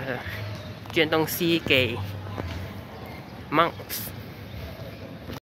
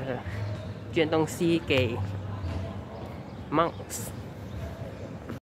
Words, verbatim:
捐东西给 monks。